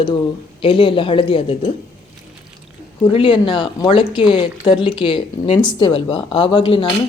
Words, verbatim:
ಅದು ಎಲೆ ಎಲ್ಲ ಹಳದಿ ಆದದ್ದು. ಹುರುಳಿಯನ್ನು ಮೊಳಕೆ ತರಲಿಕ್ಕೆ ನೆನೆಸ್ತೇವಲ್ವ, ಆವಾಗಲೇ ನಾನು